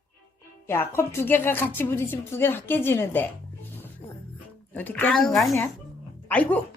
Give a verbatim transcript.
야, 컵 두 개가 같이 부딪히면 두 개 다 깨지는데. 어디 깨진 거 아니야? 아이고.